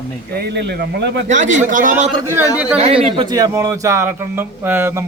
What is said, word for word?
ഇല്ല ഇല്ല നമ്മള് കഥാപാത്രത്തിന് വേണ്ടിയിട്ടാണ് ഇപ്പൊ ചെയ്യാൻ പോണെന്ന് വെച്ചാൽ ആറട്ടെണ്ണം